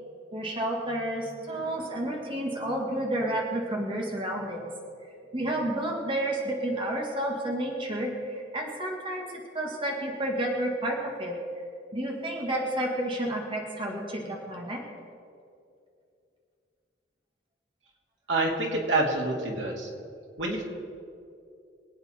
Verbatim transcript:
Their shelters, tools, and routines all grew directly from their surroundings. We have built layers between ourselves and nature, and sometimes it feels like we forget we're part of it. Do you think that separation affects how we treat the planet? I think it absolutely does. When you